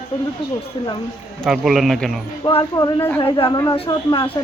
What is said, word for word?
বন্ধু তো বসছিলাম। তার বললেন না কেন? আর পরে না ভাই জানো না সব মা